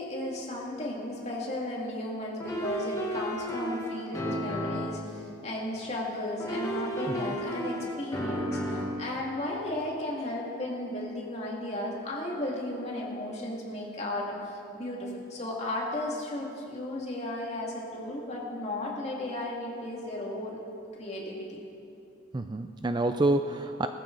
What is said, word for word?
Is something special in humans because it comes from feelings, memories, and struggles, and happiness and experience. And while A I can help in building ideas, I believe human emotions make art beautiful. So artists should use A I as a tool, but not let A I replace their own creativity. Mhm. And also,